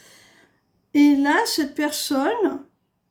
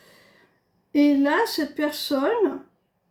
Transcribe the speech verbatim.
Et là, cette personne